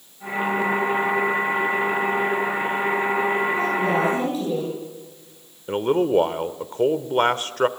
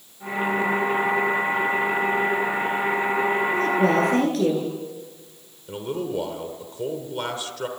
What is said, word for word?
Well, thank you. In a little while, a cold blast struck